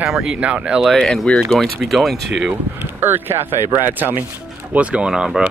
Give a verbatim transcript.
Time we're eating out in L A and we're going to be going to Earth Cafe. Brad, tell me what's going on, bro.